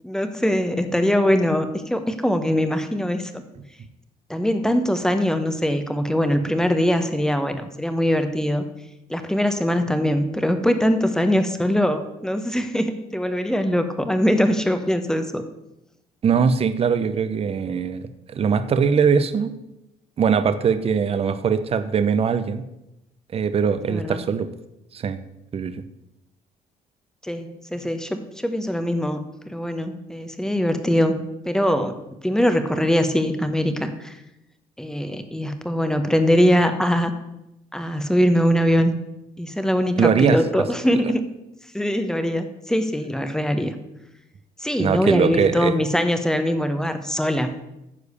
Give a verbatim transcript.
No sé, estaría bueno. Es que es como que me imagino eso. También tantos años, no sé, como que bueno, el primer día sería bueno, sería muy divertido. Las primeras semanas también, pero después de tantos años solo, no sé, te volverías loco. Al menos yo pienso eso. No, sí, claro, yo creo que lo más terrible de eso, bueno, aparte de que a lo mejor echas de menos a alguien, eh, pero Es el estar verdad. solo, sí, sí, sí, sí. Sí, sí, sí, yo, yo pienso lo mismo, pero bueno, eh, sería divertido. Pero primero recorrería así América eh, y después, bueno, aprendería a, a subirme a un avión y ser la ¿Lo única harías? piloto. As- Sí, lo haría. Sí, sí, lo reharía. Sí, no No, que voy a lo que... vivir todos mis eh, años en el mismo lugar, sola.